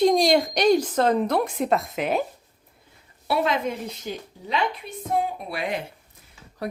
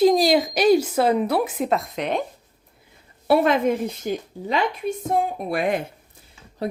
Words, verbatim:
finir et il sonne, donc c'est parfait. On va vérifier la cuisson. Ouais.